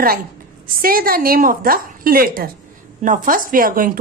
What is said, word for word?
Try. Say the name of the letter. Now first we are going to